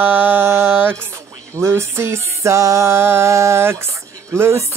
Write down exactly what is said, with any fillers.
Lucy sucks. Lucy